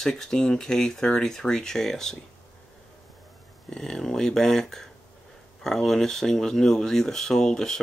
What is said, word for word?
sixteen K thirty-three chassis. And way back, probably when this thing was new, it was either sold or